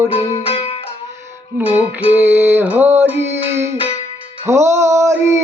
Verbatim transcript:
মুখে হরি হরি।